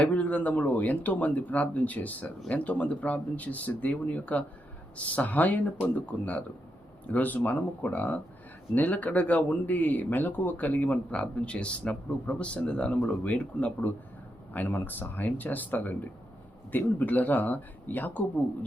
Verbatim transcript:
Bible గ్రంథంలో ఎంతోమంది ప్రార్థన చేశారు, ఎంతోమంది ప్రార్థన చేసి దేవుని యొక్క సహాయాన్ని పొందుకున్నారు. ఈరోజు మనము కూడా నిలకడగా ఉండి మెలకువ కలిగి మనం ప్రార్థన చేసినప్పుడు, ప్రభు సన్నిధానంలో వేడుకున్నప్పుడు ఆయన మనకు సహాయం చేస్తారండి. దేవుని బిడ్డలారా, యాకోబు